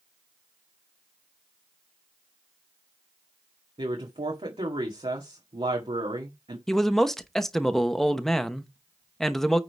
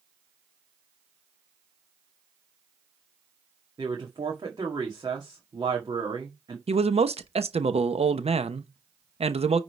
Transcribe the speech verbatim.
They were to forfeit their recess, library, and he was a most estimable old man, and the most